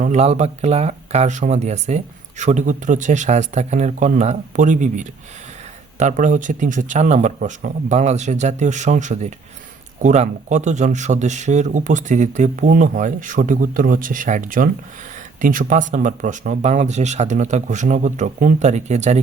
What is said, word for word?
লালবাগ কেলা কার সমাধি আছে? সঠিক উত্তর হচ্ছে শায়েস্তা খানের কন্যা পরিবিবির। তারপরে হচ্ছে তিনশো চার নম্বর প্রশ্ন, বাংলাদেশের জাতীয় সংসদের কোরাম কতজন সদস্যের উপস্থিতিতে পূর্ণ হয়? সঠিক উত্তর হচ্ছে ষাট জন। তিনশো পাঁচ নম্বর প্রশ্ন, বাংলাদেশের স্বাধীনতা ঘোষণাপত্র কোন তারিখে জারি